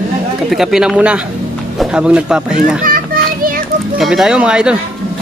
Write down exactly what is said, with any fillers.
Kape-kape na muna habang nagpapahinga. Kape tayo mga idol.